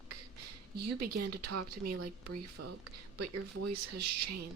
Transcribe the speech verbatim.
You began to talk to me like Bree folk, but your voice has changed.